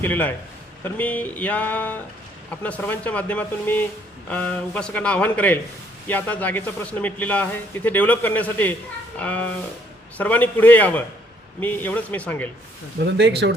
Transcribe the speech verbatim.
केलेलं आहे. तर मी या आपणा सर्वांच्या माध्यमातून मी उपासकांना आवाहन करेल की आता जागेचा प्रश्न मिटलेला आहे, तिथे डेव्हलप करण्यासाठी सर्वांनी पुढे यावं, मी एवढंच मी सांगेल. एक शेवट